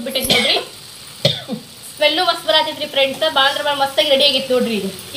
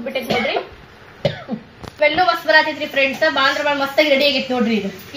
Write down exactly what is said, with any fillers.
ಬಿಟ್ಟಿತ್ತು ನೋಡ್ರಿ. ಸ್ಮೆಲ್ಲು ಮಸ್ತ್ ಬರತೈತ್ರಿ ಫ್ರೆಂಡ್ಸ್. ಬಾ ಅಂದ್ರ ಬಾಳ ಮಸ್ತಾಗಿ ರೆಡಿ ಆಗೈತಿ ನೋಡ್ರಿ. ಇದು